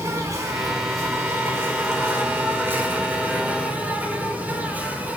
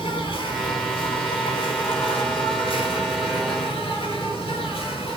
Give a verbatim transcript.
(no speech)